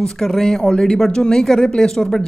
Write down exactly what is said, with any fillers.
use कर रहे हैं ऑलरेडी, बट जो नहीं कर रहे प्ले स्टोर पर